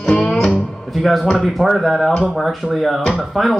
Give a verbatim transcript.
If you guys want to be part of that album, we're actually uh, on the final